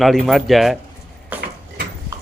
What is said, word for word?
ਨਾਲ ਹੀ ਮੱਝ ਹੈ।